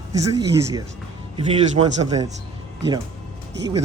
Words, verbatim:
This is the easiest. If you just want something that's, you know, eat with